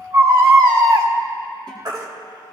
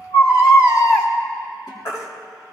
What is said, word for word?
(no speech)